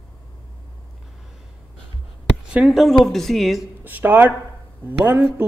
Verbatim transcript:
Symptoms of disease start one to